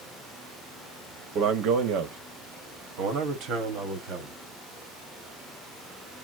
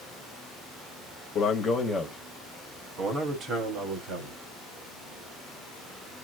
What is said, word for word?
But I'm going out. But when I return, I will tell you.